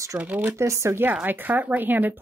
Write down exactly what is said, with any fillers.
struggle with this. So yeah, I cut right-handed